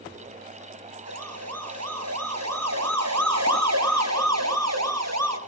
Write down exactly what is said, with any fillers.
(no speech)